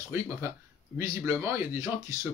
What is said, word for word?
truc, mais enfin, visiblement, il y a des gens qui se